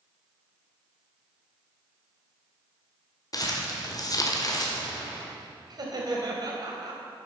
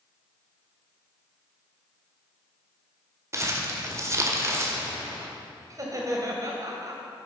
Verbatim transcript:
(no speech)